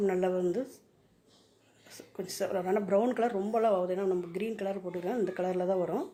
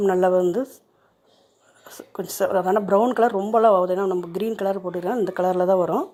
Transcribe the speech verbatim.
நல்லா வந்து கொஞ்சம் ஆனால் ப்ரௌன் கலர் ரொம்பலாம் ஆகுது, ஏன்னா நம்ம க்ரீன் கலர் போட்டுக்கலாம், இந்த கலரில் தான் வரும்.